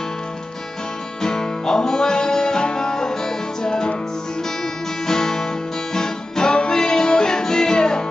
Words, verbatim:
On my way on my doubts, coping with the